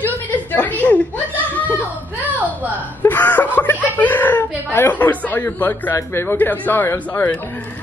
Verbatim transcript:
doing me this dirty? What the hell, Bill? Okay, I, I almost saw your butt crack, babe. Okay, I'm sorry. I'm sorry.